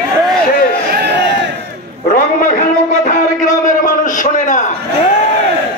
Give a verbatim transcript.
রং মাখানো কথা আর গ্রামের মানুষ শোনে না।